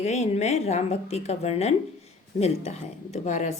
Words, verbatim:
इनमें राम भक्ति का वर्णन मिलता है। दोबारा